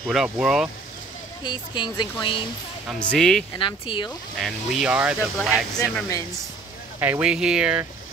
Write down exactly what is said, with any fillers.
What up, world? Peace, kings and queens. I'm Z. And I'm Teal. And we are the, the Black, Black Zimmermans. Zimmermans. Hey, we're here